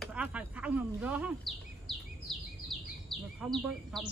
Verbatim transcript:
ăn phải ăn nằm gió, không bị không